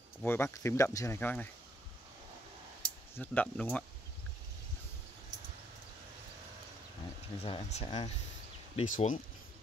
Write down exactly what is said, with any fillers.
Voi Bắc tím đậm trên này các bác này. Rất đậm đúng không ạ? Đấy, bây giờ em sẽ đi xuống